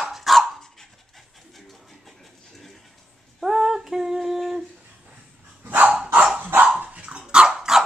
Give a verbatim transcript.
Rocket.